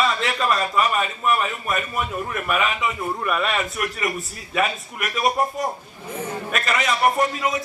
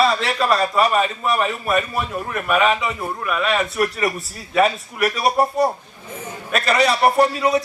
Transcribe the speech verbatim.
abeka bagatu abalimu abayumu alimu onyorule maranda onyorula alliance ochire gusi yani school yete go perform ekero ya perform ino